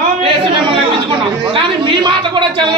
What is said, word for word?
కానీ మీ మాట కూడా